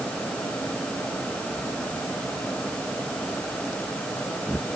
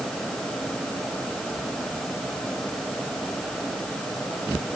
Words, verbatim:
(no speech)